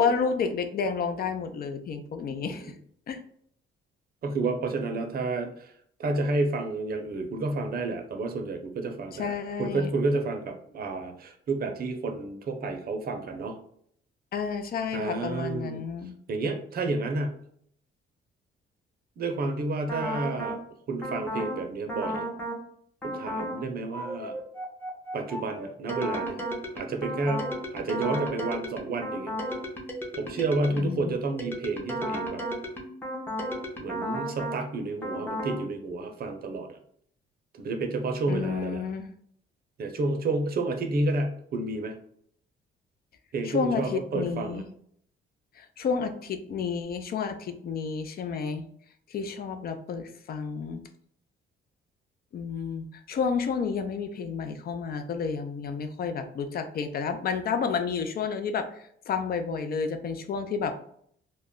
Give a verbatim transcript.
ว่าลูกเด็กเล็กแดงร้องได้หมดเลยเพลงพวกนี้ ก็คือว่าเพราะฉะนั้นแล้วถ้าถ้าจะให้ฟังอย่างอื่นคุณก็ฟังได้แหละ แต่ว่าส่วนใหญ่คุณก็จะฟังใชแต่คุณก็่ คุณก็จะฟังกับอ่ารูปแบบที่คนทั่วไปเขาฟังกันเนาะอาใช่อ่ค่ะประมาณานั้นอย่างเงี้ยถ้าอย่างนั้นน่ะด้วยความที่ว่าถ้าคุณฟังเพลงแบบเนี้ยบ่อยผมถามได้ไหมว่าปัจจุบันน่ะณเวลาเนี่ยอาจจะเป็นแค่อาจจะย้อนกลับไปวันสองวันอย่างเงี้ยผมเชื่อว่าทุกๆคนจะต้องมีเพลงที่ตัวเองแบบเหมือนสตั๊กอยู่ในหัวมันติดอยู่ในหัวฟังตลอดอะแต่มันจะเป็นเฉพาะช่วงอืเวลานั่นแหละมเนี่ยช่วงช่วงช่วงอาทิตย์นี้ก็ได้คุณมีไหมเพลงที่คุณชช่วงอาอบเปิดทิตย์นี้ฟังอะช่วงอาทิตย์นี้ช่วงอาทิตย์นี้ใช่ไหมที่ชอบแล้วเปิดฟังอืมช่วงช่วงนี้ยังไม่มีเพลงใหม่เข้ามาก็เลยยังยังไม่ค่อยแบบรู้จักเพลงแต่ถ้ามันถ้าเกิดมันมีอยู่ช่วงหนึ่งที่แบบฟังบ่อยๆเลยจะเป็นช่วงที่แบบ